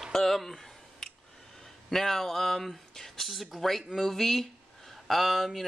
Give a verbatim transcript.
Um, now, um, this is a great movie. Um, you